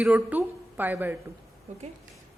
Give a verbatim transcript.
zero to pi by two. Okay.